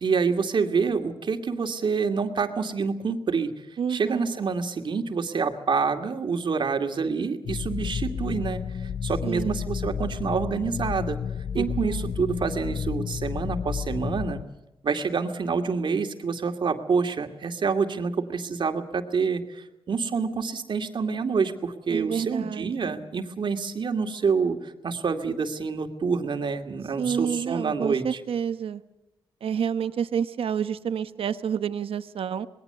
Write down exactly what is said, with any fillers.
E aí você vê o que que você não está conseguindo cumprir. Chega na Uhum. semana seguinte, você apaga os horários ali e substitui, né. Só que mesmo assim Sim. você vai continuar organizada. E com isso Uhum. tudo, fazendo isso semana após semana, vai chegar no final de um mês que você vai falar: "Poxa, essa é a rotina que eu precisava para ter um sono consistente também à noite", porque É o seu verdade. dia influencia no seu na sua vida, assim, noturna, né, no seu Sim, sono não, à com noite. certeza. É realmente essencial justamente ter essa organização